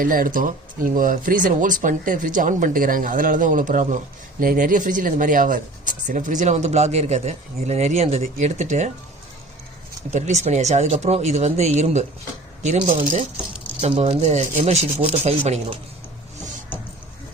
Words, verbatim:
எல்லாம் எடுத்தோம். நீங்கள் ஃப்ரீசரை ஹோல்ஸ் பண்ணிட்டு ஃப்ரிட்ஜ் ஆன் பண்ணிட்டுக்கிறாங்க, அதனால தான் உங்களுக்கு ப்ராப்ளம். நிறைய ஃப்ரிட்ஜில் இந்த மாதிரி ஆகாது, சில ஃப்ரிட்ஜில் வந்து பிளாக்கே இருக்காது, இதில் நிறைய இருந்தது. எடுத்துகிட்டு இப்போ ரிலீஸ் பண்ணியாச்சு. அதுக்கப்புறம் இது வந்து இரும்பு இரும்பை வந்து நம்ம வந்து எம்எல் ஷீட் போட்டு ஃபைல் பண்ணிக்கணும்.